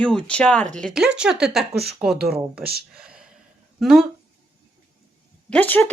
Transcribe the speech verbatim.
Ю, Чарлі, для чого ти таку шкоду робиш? Ну, для чого ти